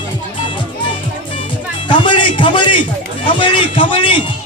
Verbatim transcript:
Kamali Kamali Kamali Kamali